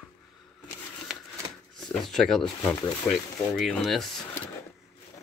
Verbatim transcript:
So let's check out this pump real quick before we end this.